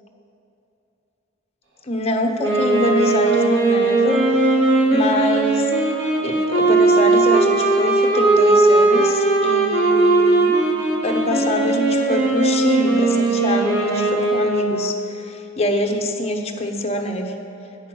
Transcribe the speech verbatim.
Não porque em Buenos Aires não neva, mas Buenos Aires a gente foi, tem dois anos, e ano passado a gente foi pro Chile, pra Santiago, a gente foi com amigos, e aí a gente sim, a gente conheceu a neve.